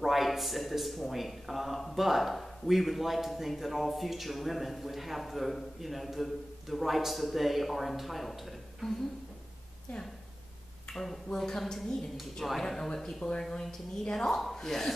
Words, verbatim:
rights at this point, uh, but we would like to think that all future women would have the, you know, the, the rights that they are entitled to. Mm-hmm. Yeah. Or will come to need in the future. Right. I don't know what people are going to need at all. Yes.